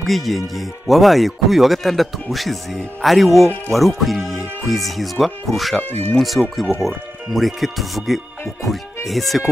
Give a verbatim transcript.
bwigenge wabaye kuri uyu wa gatandatu ushize ari wo wari ukwiriye kwizihizwa kurusha uyu munsi wo kwibohora. Mureke tuvuge ukuri. Ehese ko